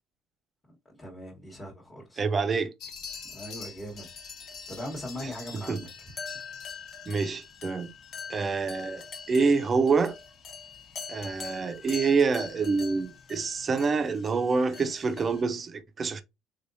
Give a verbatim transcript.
تمام، دي سهلة خالص. عيب عليك. ايوه جامد. طب يا عم سمعني حاجة من عندك. ماشي تمام. آه ايه هو آه ايه هي ال- السنة اللي هو كريستوفر كولومبوس اكتشف